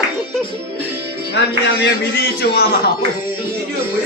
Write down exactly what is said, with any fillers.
ငါမြင်ရမြင်မီဒီကျုံရမှာ